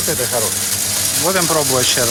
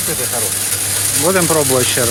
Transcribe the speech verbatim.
Будемо пробувати ще раз.